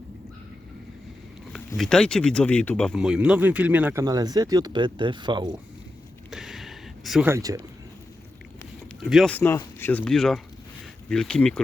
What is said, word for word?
Witajcie widzowie YouTube'a w moim nowym filmie na kanale Z J P T V. Słuchajcie, wiosna się zbliża wielkimi krokami.